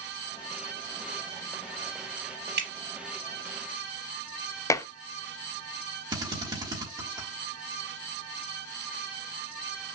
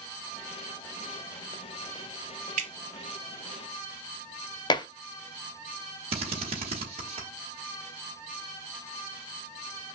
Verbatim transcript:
(no speech)